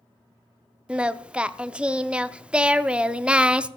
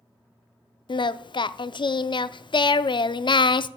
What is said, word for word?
Mocha and Chino, they're really nice.